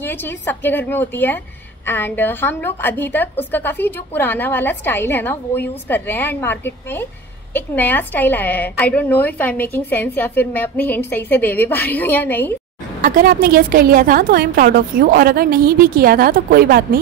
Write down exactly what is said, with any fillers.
ये चीज़ सबके घर में होती है एंड uh, हम लोग अभी तक उसका काफ़ी जो पुराना वाला स्टाइल है ना वो यूज़ कर रहे हैं एंड मार्केट में एक नया स्टाइल आया है। I don't know if I am making sense या फिर मैं अपनी हिंट सही से दे भी पा रही हूँ या नहीं। अगर आपने गेस कर लिया था तो I am proud of you और अगर नहीं भी किया था तो कोई बात नहीं।